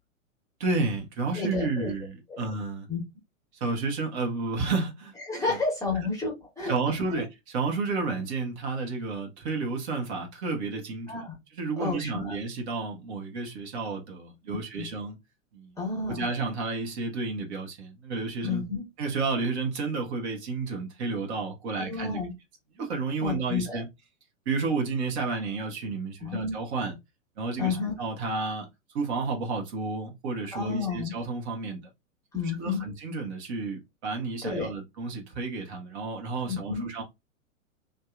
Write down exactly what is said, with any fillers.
对，主要对对对对是，嗯，对，嗯。小学生呃，不，呃，小红书。小红书对，小红书这个软件，它的这个推流算法特别地精准。就是如果啊，哦，你是吗？想联系到某一个学校的留学嗯生，你嗯，不加哦。上它的一些对应的标签，那个留学生嗯哼。那个学校的留学生真的会被精准推流到过来看这个哦。帖子。就很容易哦，问到真的。一些，比如说我今年下半年要去你们学校交换，然后这个学嗯哼。校它租房好不好租，或者说一些哦。交通方面的，就是能很嗯哼。精准地去把你想要对。的东西推给他们，然后然后小红书嗯哼。上